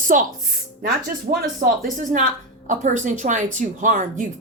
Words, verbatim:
assaults, not just one assault. This is not a person trying to harm you